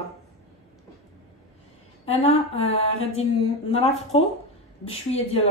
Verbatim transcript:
انا آه غادي نرافقو بشويه ديال